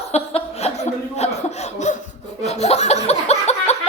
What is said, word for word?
Naligo na.